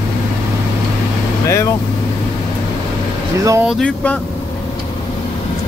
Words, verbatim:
Mais bon, ils ont rendu pain.